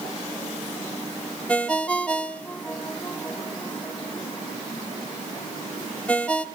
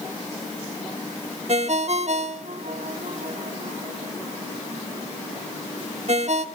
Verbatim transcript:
(no speech)